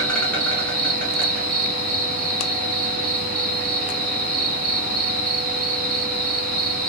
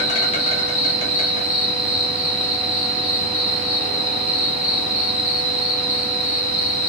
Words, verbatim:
(no speech)